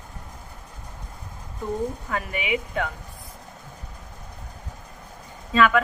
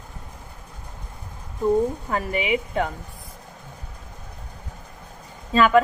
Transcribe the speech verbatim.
Two hundred terms. यहाँ पर